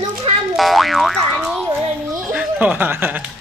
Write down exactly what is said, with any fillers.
รูปภาพอยู่ตรงนี้แต่อันนี้อยู่ตรงนี้